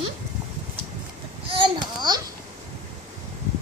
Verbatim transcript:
เอิ้นหอม